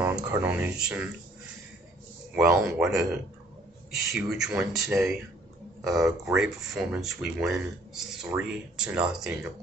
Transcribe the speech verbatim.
on Cardinal Newson. Well, what a huge win today. Uh, great performance. We win three to nothing